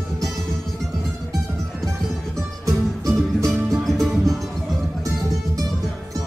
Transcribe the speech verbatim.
(no speech)